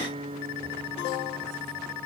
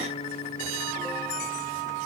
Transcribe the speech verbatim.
(no speech)